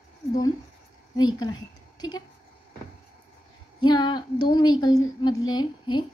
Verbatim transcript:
दोन व्हेकल आहेत. ठीक आहे, ह्या दोन व्हेकलमधले हे